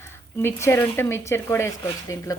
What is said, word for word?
Mixture ఉంటే mixture కూడా వేసుకోవచ్చు దీంట్లో.